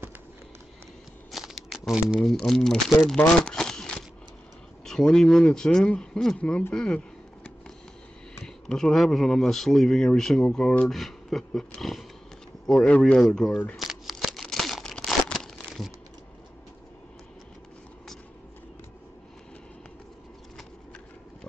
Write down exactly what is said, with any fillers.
On, on my third box, twenty minutes in, eh, not bad. That's what happens when I'm not sleeving every single card. Or every other card.